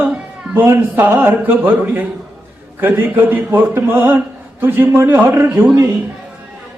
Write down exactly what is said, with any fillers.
मन सारखं भरून येईल. कधी कधी पोस्टमन तुझी मनी ऑर्डर घेऊन येईल.